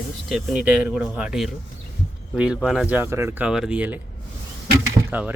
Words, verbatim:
stepney tyre కూడా వాడిర్రు, wheel పైన జాకరెడ్ కవర్ తీయలే, కవర్